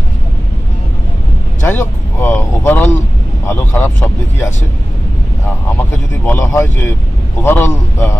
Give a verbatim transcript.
যাই হোক, ওভারঅল ভালো খারাপ সব দিকই আছে। আমাকে যদি বলা হয় যে ওভারঅল